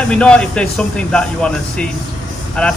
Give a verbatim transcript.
Let me know if there's something that you want to see. And I